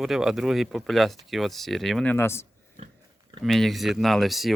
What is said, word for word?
А другий по плястикі от сірі. І вони у нас, ми їх з'єднали всі